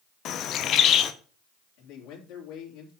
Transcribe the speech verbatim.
And they went their way in